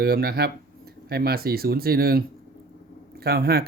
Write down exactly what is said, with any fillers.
เดิมนะครับให้มาสี่ศูนย์สี่หนึ่ง เก้าห้า